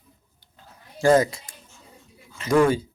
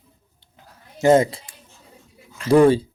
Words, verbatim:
এক, দুই।